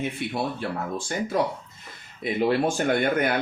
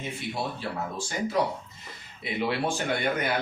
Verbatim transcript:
fijos llamados centros. Eh, lo vemos en la vida real.